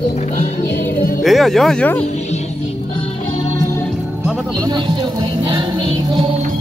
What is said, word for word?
Eh, allá, allá.